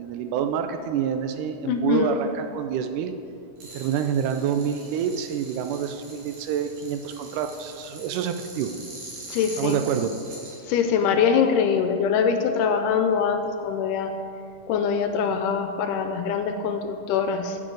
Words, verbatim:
En el inbound marketing y en ese embudo uh-huh. arrancan con diez mil y terminan generando mil leads y digamos de esos mil leads eh, quinientos contratos. Eso, eso es efectivo. Sí, ¿Estamos sí. de acuerdo? Sí, sí, María es increíble. Yo la he visto trabajando antes cuando ella, cuando ella trabajaba para las grandes constructoras